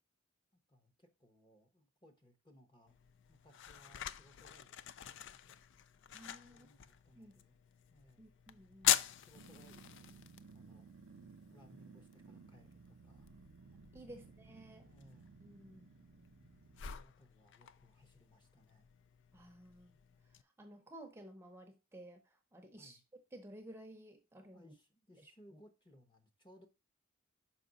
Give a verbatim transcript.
なんか結構高知行くのが昔は仕事帰りとかだったので、えー、仕事帰りにあのランニングしてから帰るとかいいですね。えー、うん、その辺りはよく走りましたね。ああの皇居の周りってあれ一はい。周ってどれぐらいあるあ、ん一周、一でしょ周うね。ごキロなんで、ちょうど